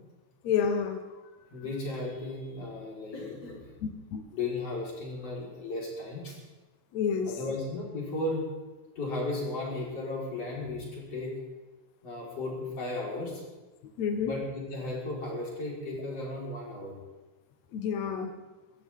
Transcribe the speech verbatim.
Yeah. which I have been uh, like doing harvesting in a less time. Yes. Otherwise, you know, before to harvest one acre of land, we used to take uh, four to five hours. But Mm-hmm. with the help of harvester, it takes us around one hour. Yeah.